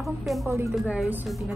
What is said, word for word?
Akong pimple dito guys, so tingnan